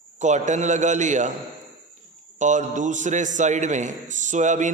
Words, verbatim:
cotton लगा लिया और दूसरे साइड में सोयाबीन